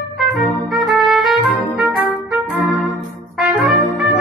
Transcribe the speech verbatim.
(no speech)